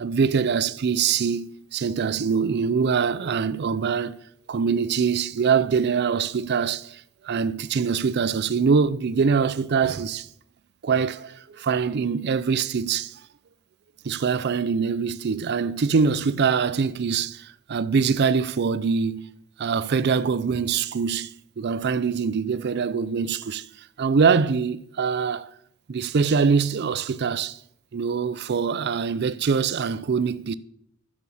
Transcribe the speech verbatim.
abbreviated as P H C centers, you know, in rural and urban communities. We have general hospitals and teaching hospitals also. You know, the general hospitals is quite found in every state. It's quite found in every state. And teaching hospital, I think, is uh, basically for the uh, federal government schools. You can find it in the federal government schools. And we have the uh, the specialist hospitals, you know, for uh, infectious and chronic disease.